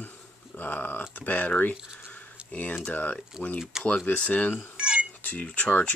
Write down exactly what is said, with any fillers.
uh, the battery, and uh, when you plug this in to charge